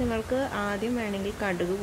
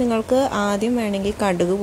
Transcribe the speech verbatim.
നിങ്ങൾക്ക് ആദ്യം വേണമെങ്കിൽ കടുക്